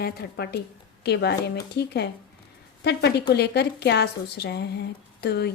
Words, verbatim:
Third party के बारे में, ठीक है, थर्ड पार्टी को लेकर क्या सोच रहे हैं। तो